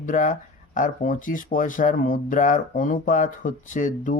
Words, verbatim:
মুদ্রা আর পঁচিশ পয়সার মুদ্রার অনুপাত হচ্ছে দুই।